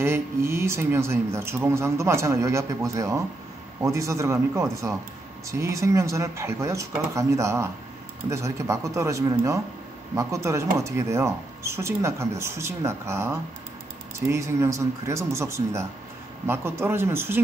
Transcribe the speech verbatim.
제이 생명선입니다. 주봉상도 마찬가지. 여기 앞에 보세요. 어디서 들어갑니까? 어디서? 제이 생명선을 밟아야 주가가 갑니다. 근데 저렇게 맞고 떨어지면요, 맞고 떨어지면 어떻게 돼요? 수직낙하입니다. 수직낙하. 제이 생명선 그래서 무섭습니다. 맞고 떨어지면 수직